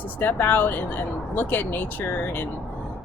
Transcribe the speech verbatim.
to step out and, and look at nature and